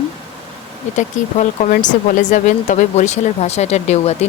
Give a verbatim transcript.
এটা কি ফল কমেন্টসে বলে যাবেন। তবে বরিশালের ভাষা এটা ডেউয়াতি।